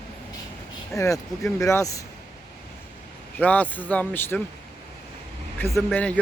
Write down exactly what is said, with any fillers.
Evet, bugün biraz rahatsızlanmıştım. Kızım beni